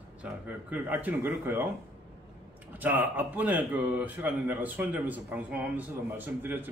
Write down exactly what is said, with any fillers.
자, 그, 그 악기는 그렇고요. 자, 앞번에 그 시간에 내가 수원점에서 방송하면서도 말씀드렸지만